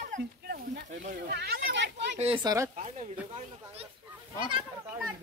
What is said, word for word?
सरक